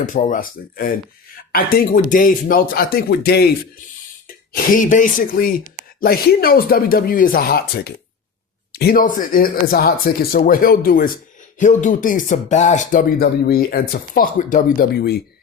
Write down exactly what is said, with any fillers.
in pro wrestling. And I think with Dave Meltzer, I think with Dave, he basically, like, he knows W W E is a hot ticket. He knows it is a hot ticket. So what he'll do is he'll do things to bash W W E and to fuck with W W E